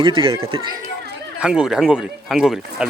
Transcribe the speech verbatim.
ಮುಗಿತಿಗೆ ಕತೆ ಹಂಗೆ ಹೋಗ್ರಿ ಹಂಗೆ ಹೋಗ್ರಿ ಹಂಗೆ ಹೋಗ್ರಿ ಅಲ್ಲಿ